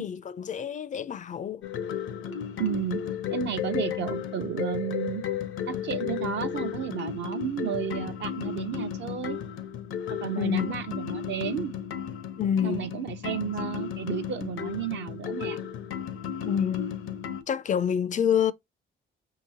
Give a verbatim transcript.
thì còn dễ dễ bảo. Ừm, cái này có thể, kiểu, thử, ừm, bắt chuyện với nó xong rồi có thể bảo nó mời, ờ, bạn nó đến nhà chơi, hoặc là mời đám Ừm. bạn của nó đến. Xong mày Ừm. cũng phải xem, ơ, cái đối tượng của nó như nào nữa mày ạ. Ừm, chắc, kiểu, mình chưa